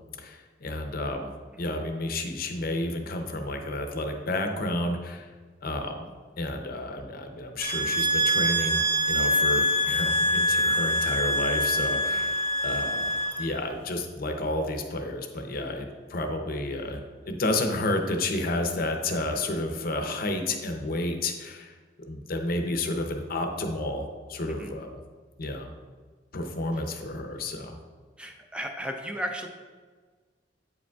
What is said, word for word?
And, um, yeah, I mean, me she she may even come from, like, an athletic background, um, and, uh, I mean, I'm sure she's been training, you know, for, you know, into her entire life, so, um, yeah, just like all these players, but yeah, it probably, uh, it doesn't hurt that she has that, uh, sort of, uh, height and weight that may be sort of an optimal sort of, uh, yeah, performance for her, so Ha have you actually